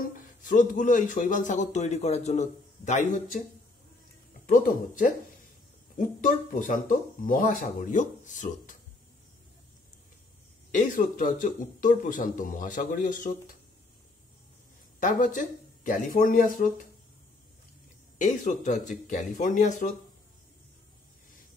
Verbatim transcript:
স্রোতগুলো এই শৈবাল সাগর তৈরি করার জন্য দায়ী হচ্ছে? প্রথম হচ্ছে উত্তর প্রশান্ত মহাসাগরীয় স্রোত। এই স্রোতটা হচ্ছে উত্তর প্রশান্ত মহাসাগরীয় স্রোত। তারপর হচ্ছে ক্যালিফোর্নিয়া স্রোত। এই স্রোতটা হচ্ছে ক্যালিফোর্নিয়া স্রোত।